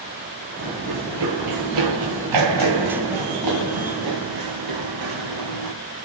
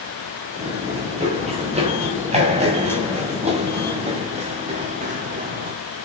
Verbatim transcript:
(no speech)